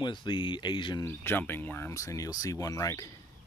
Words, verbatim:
with the Asian jumping worms, and you'll see one right